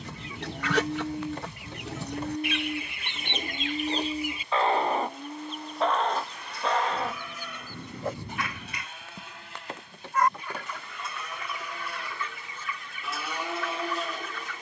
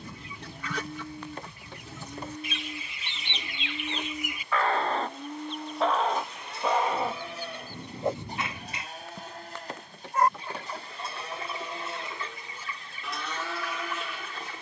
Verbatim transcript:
(no speech)